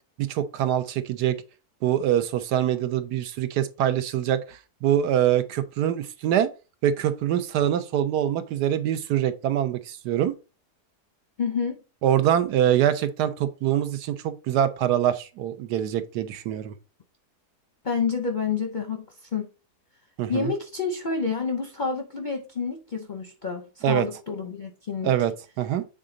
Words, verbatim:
birçok kanal çekecek. Bu e, sosyal medyada bir sürü kez paylaşılacak. Bu e, köprünün üstüne ve köprünün sağına soluna olmak üzere bir sürü reklam almak istiyorum. Hı hı. Oradan e, gerçekten topluluğumuz için çok güzel paralar o- gelecek diye düşünüyorum. Bence de bence de haklısın. Hı hı. Yemek için şöyle yani bu sağlıklı bir etkinlik ya sonuçta. Evet, Sağlık dolu bir etkinlik. evet. Hı hı.